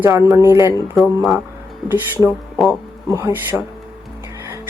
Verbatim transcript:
জন্ম নিলেন ব্রহ্মা, বিষ্ণু ও মহেশ্বর।